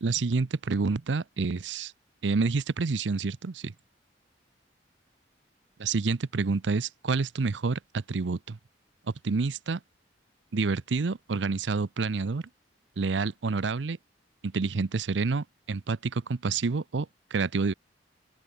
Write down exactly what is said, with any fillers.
La siguiente pregunta es, eh, me dijiste precisión, ¿cierto? Sí. La siguiente pregunta es, ¿cuál es tu mejor atributo? Optimista, divertido, organizado, planeador, leal, honorable, inteligente, sereno, empático, compasivo o creativo.